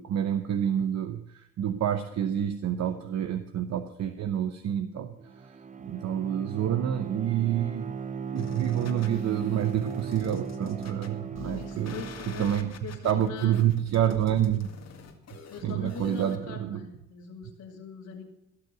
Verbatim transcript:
comerem um bocadinho do, do pasto que existe em tal terreno, em tal terreno ou assim, em tal, em tal zona, e, e vivam uma vida o mais livre possível, portanto, é, é, que, que também acaba por beneficiar, não é? Sim, na qualidade de